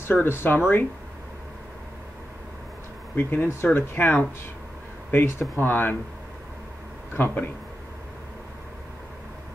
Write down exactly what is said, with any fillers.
Insert a summary. We can insert a count based upon company.